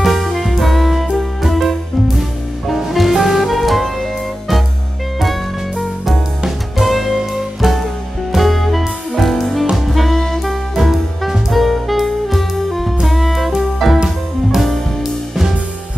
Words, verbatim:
(no speech)